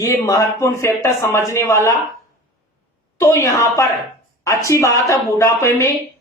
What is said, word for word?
ये महत्वपूर्ण फैक्टर समझने वाला। तो यहां पर अच्छी बात है, बुढ़ापे में